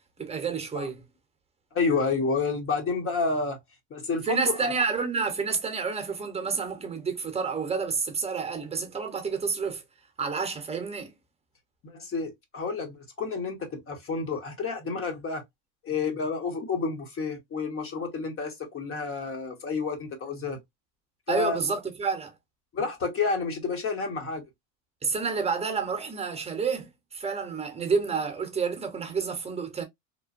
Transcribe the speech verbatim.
بيبقى غالي شويه. ايوه ايوه بعدين بقى. بس في ناس الفندق. تانية قالوا لنا في ناس تانية قالوا لنا في فندق مثلا ممكن يديك فطار او غدا بس بسعر اقل، بس انت برضه هتيجي تصرف على العشاء، فاهمني؟ بس هقول لك، بس كون ان انت تبقى في فندق هتريح دماغك بقى. إيه، يبقى بقى اوبن بوفيه، والمشروبات اللي انت عايز تاكلها في اي وقت انت تعوزها. ايوه بالظبط فعلا. فبراحتك يعني، مش هتبقى شايل هم حاجه. السنه اللي بعدها لما رحنا شاليه فعلا ما ندمنا، قلت يا ريتنا كنا حجزنا في فندق تاني.